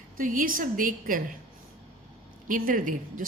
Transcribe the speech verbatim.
तो ये सब देखकर इंद्रदेव जो